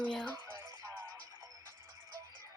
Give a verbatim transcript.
ya.